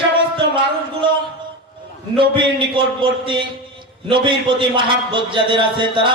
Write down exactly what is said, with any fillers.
সমস্ত মানুষগুলো নবীর নিকটবর্তী, নবীর প্রতি মহব্বত যাদের আছে তারা